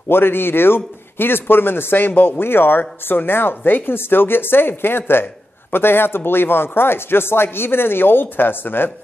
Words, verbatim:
What did He do? He just put them in the same boat we are, so now they can still get saved, can't they? But they have to believe on Christ. Just like even in the Old Testament,